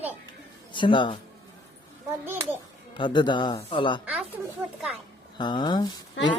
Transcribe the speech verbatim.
చిన్న పెద్దదా అలా